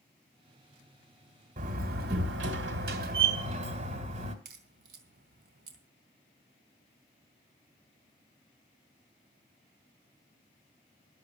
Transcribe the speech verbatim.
(no speech)